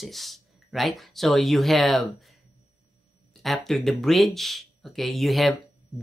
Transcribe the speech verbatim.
axis, right? So you have, after the bridge, okay, you have